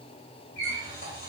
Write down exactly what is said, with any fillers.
(no speech)